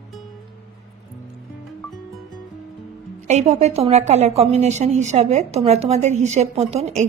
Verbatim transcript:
এইভাবে তোমরা colour combination হিসাবে তোমরা তোমাদের হিসেব মতন